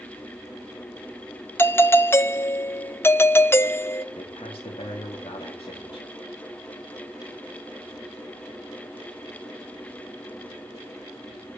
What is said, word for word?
Press the bell without accident.